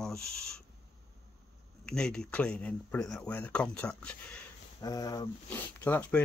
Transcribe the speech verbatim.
was needed cleaning, put it that way, the contact. Um, so that's been